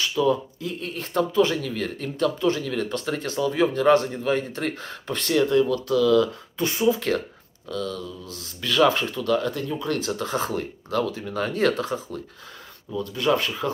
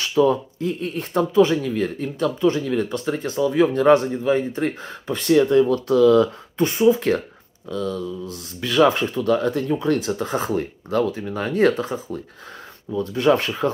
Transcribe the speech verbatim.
что и, и, их там тоже не верят, им там тоже не верят. Посмотрите, Соловьев ни разу, ни два, ни три по всей этой вот э, тусовке э, сбежавших туда, это не украинцы, это хохлы, да, вот именно они, это хохлы, вот, сбежавших хохлы.